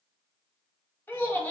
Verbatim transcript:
(no speech)